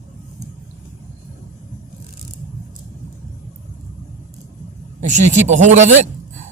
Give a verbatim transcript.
Make sure you keep a hold of it.